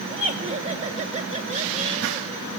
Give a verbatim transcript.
(no speech)